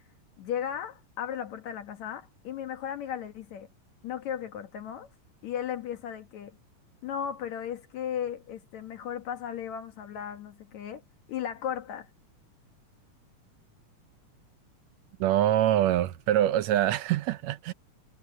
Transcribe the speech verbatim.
Llega, abre la puerta de la casa y mi mejor amiga le dice, no quiero que cortemos. Y él empieza de que, no, pero es que, este, mejor pásale, vamos a hablar, no sé qué. Y la corta. No, pero, o sea,